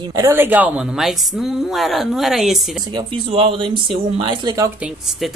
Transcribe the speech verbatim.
Era legal, mano, mas não, não, era, não era esse. Esse aqui é o visual da M C U mais legal que tem.